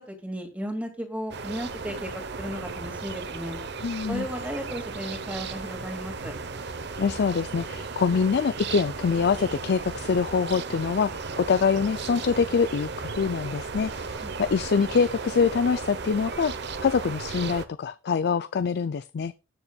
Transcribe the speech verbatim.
時にいろんな希望を組み合わせて計画するのが楽しいですね。そういう話題だと自然に会話が広がります。ね、そうですね。こうみんなの意見を組み合わせて計画する方法っていうのは、お互いをね、尊重できるいい工夫なんですね。まあ、一緒に計画する楽しさっていうのが、家族の信頼とか会話を深めるんですね。